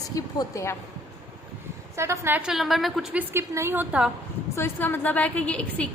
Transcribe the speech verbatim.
Skip होते हैं। Set of natural number में कुछ भी स्किप नहीं होता, सो इसका मतलब है कि ये एक